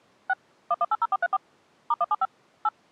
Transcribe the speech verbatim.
(no speech)